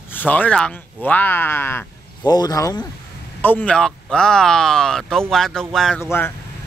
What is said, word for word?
sỏi đằng, wow, phù thủng, ung nhọt, oh, tô qua tô qua tô qua.